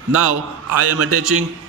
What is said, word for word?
Now I am attaching